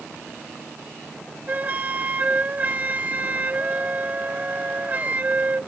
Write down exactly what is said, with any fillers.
(no speech)